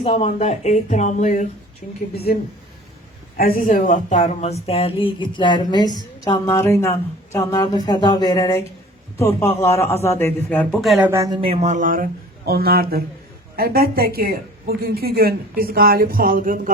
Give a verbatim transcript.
zamanda ehtiramlıyıq. Çünki bizim əziz evlatlarımız, dəyərli yiğitlərimiz canları ilə, canlarını fəda verərək torpaqları azad ediblər. Bu qələbənin memarları onlardır. Əlbəttə ki, bugünkü gün biz qalib xalqın